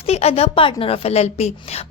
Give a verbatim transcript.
the other partner of L L P.